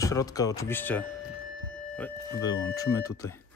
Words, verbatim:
Środka oczywiście wyłączymy tutaj.